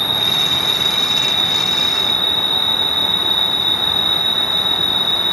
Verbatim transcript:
(no speech)